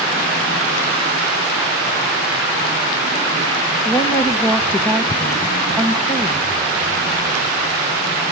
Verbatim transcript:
One might have walked without him, unclothed.